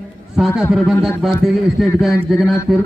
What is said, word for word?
शाखा प्रबंधक भारतीय स्टेट बैंक जगन्नाथपुर।